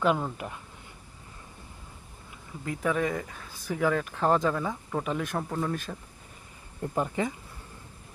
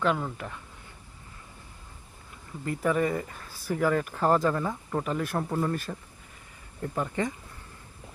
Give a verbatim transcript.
কারণটা ভিতরে সিগারেট খাওয়া যাবে না, টোটালি সম্পূর্ণ নিষেধ এই পার্কে।